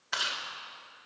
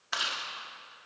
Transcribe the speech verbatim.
(no speech)